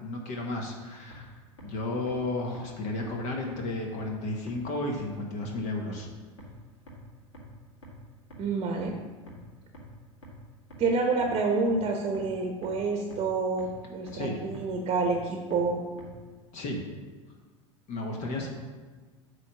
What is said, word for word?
No quiero más. Yo aspiraría a cobrar entre cuarenta y cinco y cincuenta y dos mil euros. Vale. ¿Tiene alguna pregunta sobre el puesto, nuestra sí. clínica, el equipo? Sí. Me gustaría...